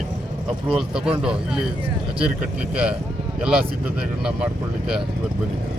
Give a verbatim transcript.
Approval ತಗೊಂಡು ಇಲ್ಲಿ ಕಚೇರಿ ಕಟ್ಟಲಿಕ್ಕೆ ಎಲ್ಲ ಸಿದ್ಧತೆಗಳನ್ನ ಮಾಡ್ಕೊಳ್ಳಿಕ್ಕೆ ಇವತ್ತು ಬಂದಿದ್ದೀವಿ.